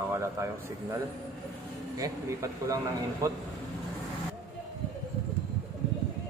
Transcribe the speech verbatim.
Wala tayong signal. Okay, lipat ko lang ng input.